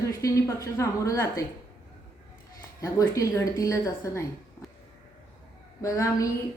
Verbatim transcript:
दृष्टीने पक्ष सामोरं जाते, ह्या गोष्टी घडतीलच असं नाही. बघा, मी